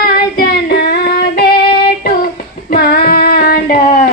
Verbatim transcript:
જન બેટું માંડ